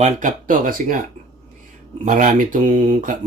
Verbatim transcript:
One cup to kasi nga marami tong